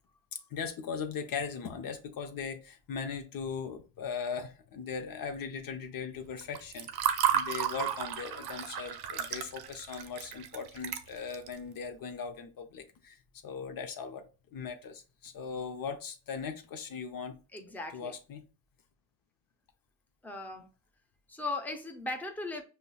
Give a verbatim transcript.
Just because of their charisma, just because they manage to uh, their every little detail to perfection. They work on their, themselves. They focus on what's important uh, when they are going out in public. So that's all what matters. So what's the next question you want to Exactly. ask me? Uh, so is it better to live